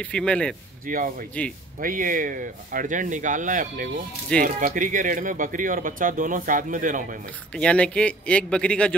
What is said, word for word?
Female है जी। आओ भाई जी। भाई ये अर्जेंट निकालना है अपने को जी। और बकरी के रेट में बकरी और बच्चा दोनों साथ में दे रहा हूँ भाई मैं, यानी कि एक बकरी का